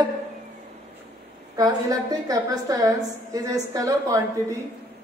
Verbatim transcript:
Electric capacitance is a scalar quantity